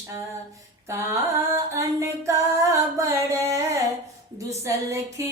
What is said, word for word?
का अन का बड़ दुसल